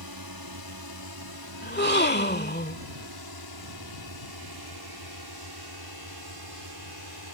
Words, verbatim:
(no speech)